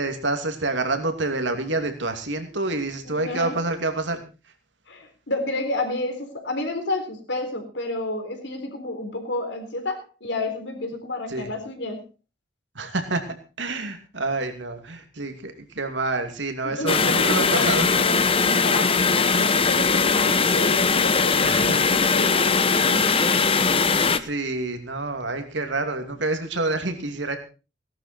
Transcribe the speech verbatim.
estás este, agarrándote de la orilla de tu asiento y dices tú, ay, ¿qué va a pasar? ¿Qué va a pasar? No, mira que a mí, eso es- a mí me gusta el suspenso, pero es que yo soy como un poco ansiosa y a veces me empiezo como a arrancar Sí. las uñas. Ay, no. Sí, qué, qué mal. Sí, no, eso, eso suele pasar. Sí, no, ay, qué raro. Nunca había escuchado de alguien que hiciera